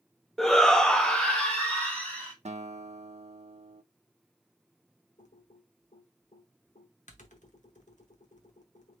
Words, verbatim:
(no speech)